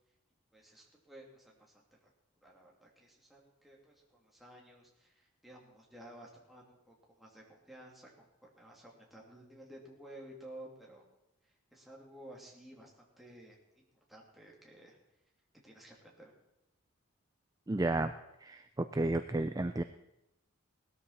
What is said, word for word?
pues eso te puede pasar bastante regular. La verdad que eso es algo que pues con los años, digamos, ya vas tomando un poco más de confianza conforme vas aumentando el nivel de tu juego y todo, pero es algo así bastante importante que, que tienes que aprender. Ya, ok, ok, entiendo.